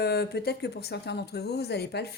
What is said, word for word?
euh, peut-être que pour certains d'entre vous, vous n'allez pas le